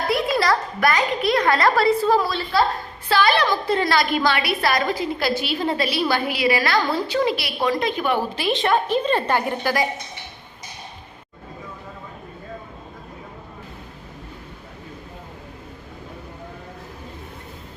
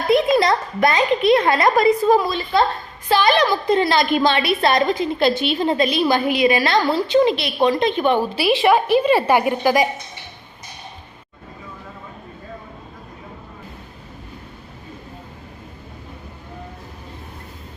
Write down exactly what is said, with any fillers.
ಪ್ರತಿದಿನ ಬ್ಯಾಂಕ್ಗೆ ಹಣ ಭರಿಸುವ ಮೂಲಕ ಸಾಲ ಮುಕ್ತರನ್ನಾಗಿ ಮಾಡಿ ಸಾರ್ವಜನಿಕ ಜೀವನದಲ್ಲಿ ಮಹಿಳೆಯರನ್ನ ಮುಂಚೂಣಿಗೆ ಕೊಂಡೊಯ್ಯುವ ಉದ್ದೇಶ ಇವರದ್ದಾಗಿರುತ್ತದೆ.